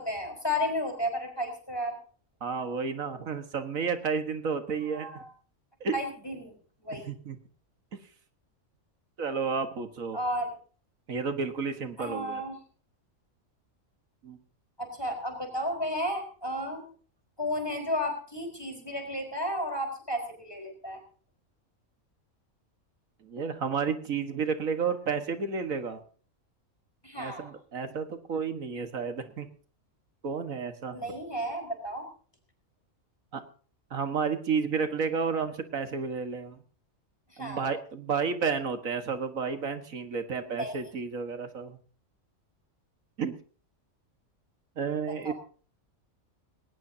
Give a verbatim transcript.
गए सारे में होते हैं पर अट्ठाईस तो यार। हाँ वही ना, सब में ही अट्ठाईस दिन तो होते ही है। अट्ठाईस दिन वही। चलो आप पूछो। और ये तो बिल्कुल ही सिंपल हो गया। अ, अच्छा अब बताओ वह अ, कौन है जो आपकी चीज भी रख लेता है और आपसे पैसे भी ले लेता है। यार हमारी चीज भी रख लेगा और पैसे भी ले लेगा? ऐसा हाँ। ऐसा तो कोई नहीं है शायद। कौन है ऐसा? नहीं है बताओ। अ- हमारी चीज भी रख लेगा और हमसे पैसे भी ले लेगा। भाई हाँ। भाई बहन होते हैं ऐसा, तो भाई बहन छीन लेते हैं पैसे नहीं चीज वगैरह सब। अ, इत, बताओ।